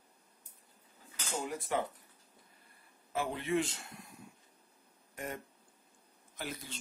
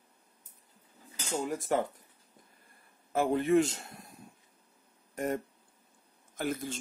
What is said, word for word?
So let's start. I will use a, a little